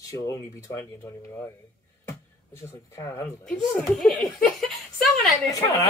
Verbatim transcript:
she'll only be twenty and twenty-five. It's just like, I can't handle it. People don't care. Someone out there can't